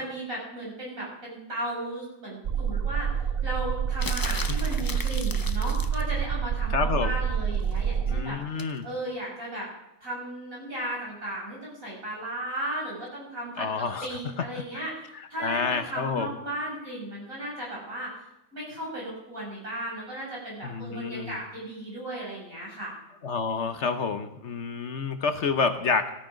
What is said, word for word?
มีแบบเหมือนเป็นแบบเป็นเตาเหมือนสมมติว่าเราทำอาหารที่มันมีกลิ่นเนาะก็จะได้เอามาทำที่บ้านเลยอย่างเงี้ยอย่างเช่นแบบเอออยากจะแบบทำน้ำยาต่างๆที่ต้องใส่ปลาร้าหรือก็ต้องทำผัดกะปิอะไรเงี้ยถ้าเราทำนอกบ้านกลิ่นมันก็น่าจะแบบว่าไม่เข้าไปรบกวนในบ้านแล้วก็น่าจะเป็นแบบบรรยากาศดีๆด้วยอะไรอย่างเงี้ยค่ะอ๋อครับผมอืมก็คือแบบอยาก